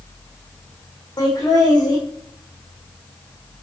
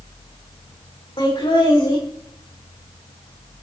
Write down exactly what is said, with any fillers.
Microeasy